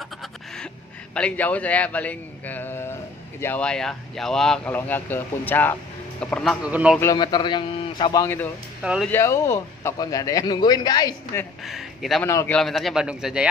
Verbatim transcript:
Paling jauh saya paling ke, ke Jawa ya, Jawa, kalau enggak ke Puncak. Gak pernah ke nol kilometer yang Sabang itu, terlalu jauh, toko nggak ada yang nungguin guys. Kita nol kilometernya Bandung saja ya.